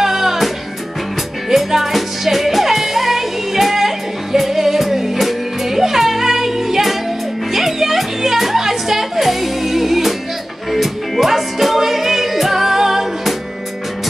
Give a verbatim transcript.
And I say, hey, yeah, yeah, hey, yeah, yeah, yeah, yeah. I said, hey, what's going on?